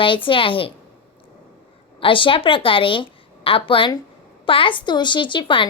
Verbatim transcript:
करायचे आहे. अशा प्रकारे आपण पाच तुळशीची पाने